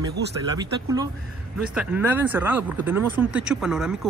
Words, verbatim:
Me gusta, el habitáculo no está nada encerrado porque tenemos un techo panorámico